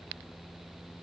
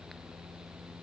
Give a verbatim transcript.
(no speech)